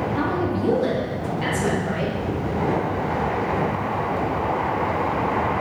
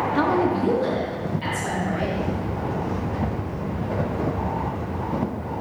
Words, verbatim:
How long have you lived at Sweat Point?